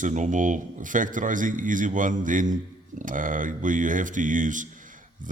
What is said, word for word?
a normal factorizing easy one, then uh, where you have to use